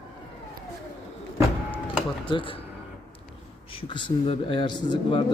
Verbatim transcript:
Kapattık. Şu kısımda bir ayarsızlık vardı.